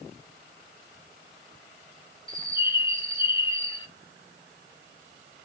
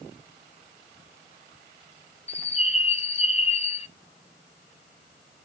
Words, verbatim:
(no speech)